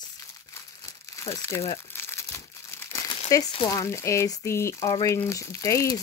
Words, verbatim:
Let's do it. This one is the Orange Daisy